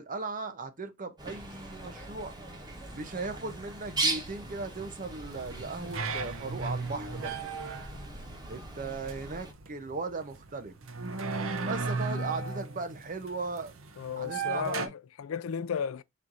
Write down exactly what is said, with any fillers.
القلعة هتركب أي مشروع مش هياخد منك دقيقتين كده توصل لقهوة فاروق على البحر بقى. انت هناك الوضع مختلف، بس تقعد قعدتك بقى الحلوة. اه هنطلع بقى الصراحة الحاجات اللي انت